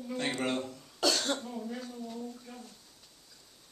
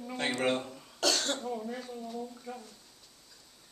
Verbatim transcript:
Thank you, brother. Oh, that's a long time.